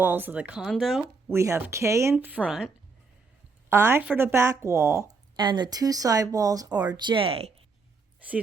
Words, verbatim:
walls of the condo, we have K in front, I for the back wall, and the two side walls are J.